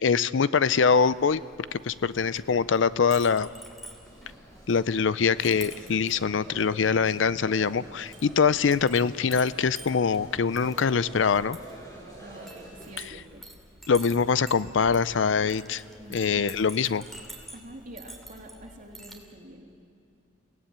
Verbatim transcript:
Es muy parecida a Oldboy porque pues pertenece como tal a toda la, la trilogía que él hizo, ¿no? Trilogía de la venganza le llamó. Y todas tienen también un final que es como que uno nunca lo esperaba, ¿no? Lo mismo pasa con Parasite, eh, lo mismo.